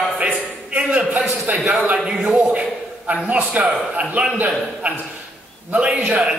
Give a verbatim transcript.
outfits in the places they go, like New York and Moscow and London and Malaysia and